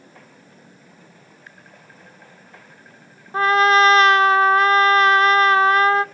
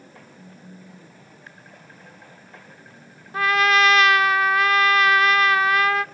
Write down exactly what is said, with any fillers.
(no speech)